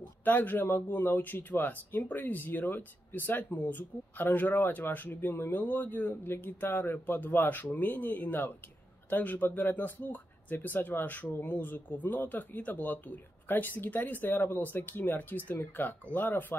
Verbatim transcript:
Также я могу научить вас импровизировать, писать музыку, аранжировать вашу любимую мелодию для гитары под ваши умения и навыки, а также подбирать на слух, записать вашу музыку в нотах и табулатуре. В качестве гитариста я работал с такими артистами, как Лара Файер,